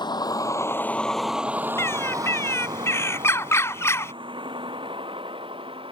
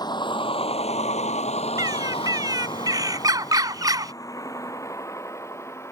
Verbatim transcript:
(no speech)